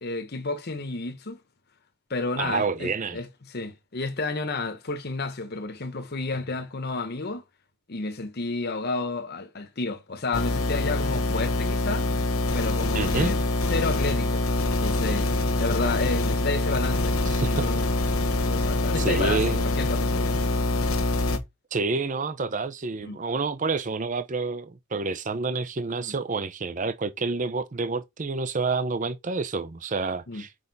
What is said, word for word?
eh, kickboxing y jiu-jitsu. Pero nada, Ah, es- pues es- bien, es- ¿eh? sí. Y este año nada, full gimnasio, pero por ejemplo fui a entrenar con unos amigos y me sentí ahogado al, al tiro. O sea, me sentía ya como fuerte quizá, pero como que Ujú. cero atlético. Entonces, de verdad, eh, necesitáis ese balance. No, no necesitáis balance en Sí, cualquier parte. sí, no, total, sí. Mm, Uno, por eso, uno va pro- progresando en el mm, gimnasio o en general cualquier depo- deporte y uno se va dando cuenta de eso. O sea, mm.